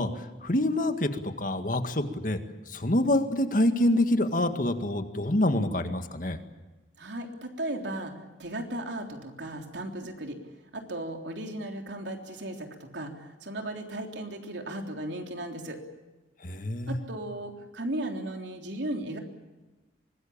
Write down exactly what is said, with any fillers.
フリーマーケットとかワークショップでその場で体験できるアートだとどんなものがありますかね？はい、例えば手形アートとかスタンプ作り、あとオリジナル缶バッジ制作とか、その場で体験できるアートが人気なんです。へあえ。と紙や布に自由に描